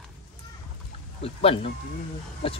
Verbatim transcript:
Bẩn không?